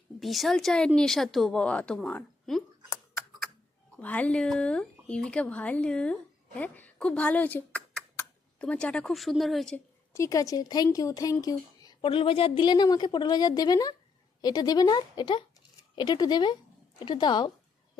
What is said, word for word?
বিশাল চায়ের নেশা তো বাবা তোমার। হুম, ভালো ইউবিকা, ভালো। হ্যাঁ, খুব ভালো হয়েছে, তোমার চাটা খুব সুন্দর হয়েছে। ঠিক আছে, থ্যাংক ইউ থ্যাংক ইউ। পটল ভাজা আর দিলে না আমাকে, পটল ভাজা দেবে না? এটা দেবে না? আর এটা এটা একটু দেবে, একটু দাও,